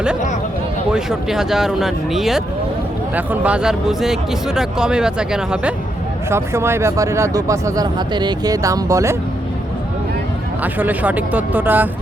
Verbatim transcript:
পঁয়ষট্টি হাজার ওনার নিয়ত। এখন বাজার বুঝে কিছুটা কমে বেচা কেনা হবে। সবসময় ব্যাপারীরা দু পাঁচ হাজার হাতে রেখে দাম বলে, আসলে সঠিক তথ্যটা